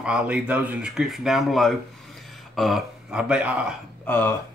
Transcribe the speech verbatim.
I'll leave those in the description down below. Uh, I, I uh,